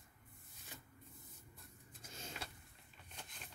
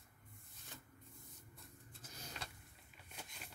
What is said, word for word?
(no speech)